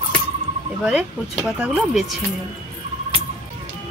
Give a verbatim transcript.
এবারে কচু পাতাগুলো বেছে নেব।